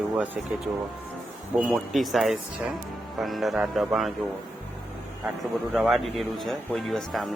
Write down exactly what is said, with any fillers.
એવું હશે કે જુઓ બહુ મોટી સાઇઝ છે, અંદર આ દબાણ જુઓ, આટલું બધું રવા દીધેલું છે, કોઈ દિવસ કામ